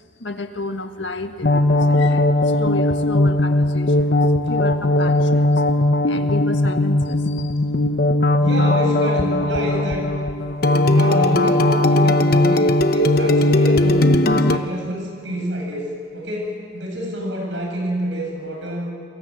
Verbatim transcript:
But the tone of life they represented, slower, slower conversations, fewer comparisons, and deeper silences. Yeah, I felt like that uh, in transcendental knowledge that does not squeeze ideas. Okay, which is somewhat lacking in today's modern